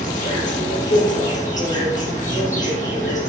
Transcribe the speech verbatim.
(no speech)